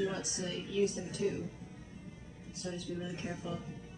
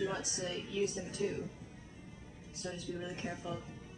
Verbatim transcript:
He wants to use them too, so just be really careful.